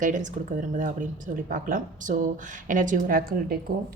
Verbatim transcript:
Guidance கொடுக்க விரும்புதா அப்படின்னு சொல்லி பார்க்கலாம். So energy oracle டெக்கும்